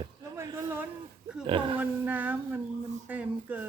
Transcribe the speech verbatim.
แล้วมันก็ล้นคือพอมันน้ำมันมันเต็มเกิน